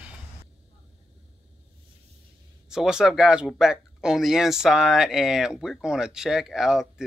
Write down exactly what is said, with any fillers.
So what's up, guys? We're back on the inside, and we're going to check out this